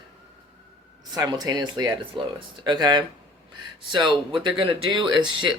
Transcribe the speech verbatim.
simultaneously at its lowest, okay? So what they're gonna do is shit